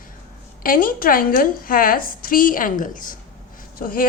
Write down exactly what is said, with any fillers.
Any triangle has three angles. So here